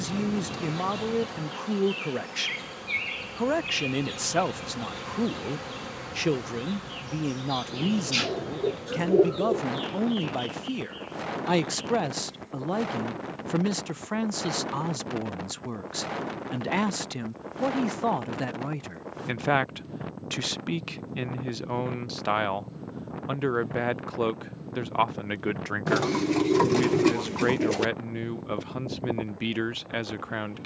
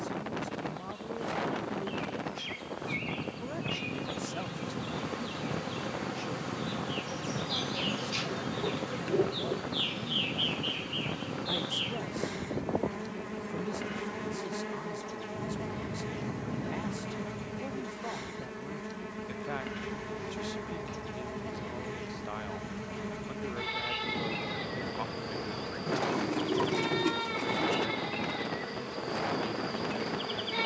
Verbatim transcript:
is used to model and cool correction. Correction in itself is not cruel. Children, being not reasonable, can be governed only by fear. I express a liking for Mister Francis Osborne's works, and asked him what he thought of that writer. In fact, to speak in his own style, under a bad cloak there's often a good drinker. With as great a retinue of huntsmen and beaters as a crowned